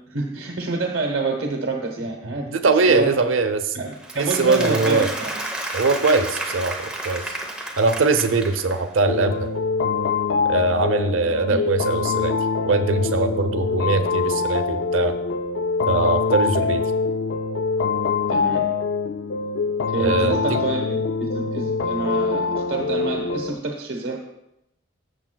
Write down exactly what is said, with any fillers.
مش مدافع الا هو كده اتركز يعني عادي، دي بس طبيعي دي هو طبيعي بس تحس كبوينت برضه ان برضه هو كويس. هو كويس بصراحة كويس. انا هختار الزبيدي بصراحة بتاع الأبها. آه، عامل آه، أداء كويس أوي السنة دي، وقدم مساهمات برضه هجومية كتير السنة دي وبتاع، فهختار الزبيدي. تمام. إيه، آه، تفكر دي طيب إز... إز... انا اخترت، انا لسه ما كتبتش ازاي.